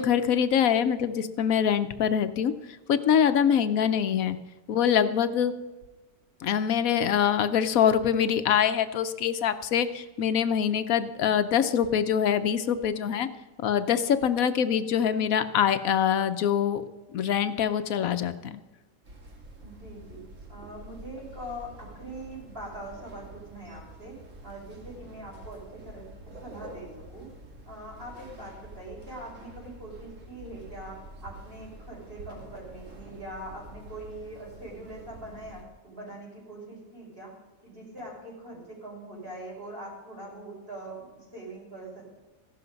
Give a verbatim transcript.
घर खरीदा है, मतलब जिस पे मैं रेंट पर रहती हूँ, वो इतना ज़्यादा महंगा नहीं है। वो लगभग अ, मेरे अ, अगर सौ रुपये मेरी आय है तो उसके हिसाब से मेरे महीने का अ, दस रुपये जो है, बीस रुपये जो हैं, अ, दस से पंद्रह के बीच जो है मेरा आय अ, जो रेंट है वो चला जाता है। जी, जी। अ, मुझे एक अ, आखिरी बात अ, सवाल पूछना है आपसे, अ, जिससे कि मैं आपको अच्छी तरह से सलाह दे सकूँ। अ, आप एक बात बताइए, क्या आपने कभी कोशिश की है क्या अपने खर्चे कम करने की, या आपने कोई शेड्यूल ऐसा बनाया बनाने की कोशिश की क्या, कि जिससे आपके खर्चे कम हो जाए और आप थोड़ा बहुत अ, सेविंग कर सकें?